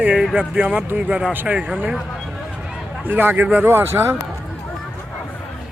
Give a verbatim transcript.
এইবার দিয়ে আমার দুইবার আসা এখানে, এর আগের বারও আসা।